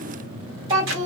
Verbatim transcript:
Daddy.